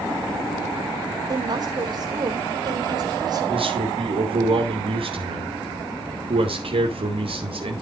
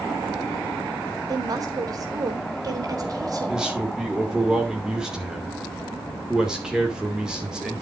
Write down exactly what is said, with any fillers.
They must go to school, get an education. This would be overwhelming news to him, who has cared for me since